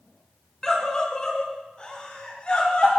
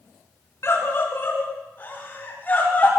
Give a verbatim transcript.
(no speech)